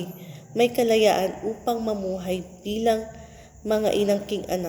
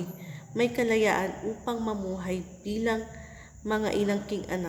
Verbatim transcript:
may kalayaan upang mamuhay bilang mga inangking anak.